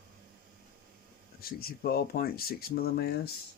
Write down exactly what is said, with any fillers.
sixty-four point six millimeters.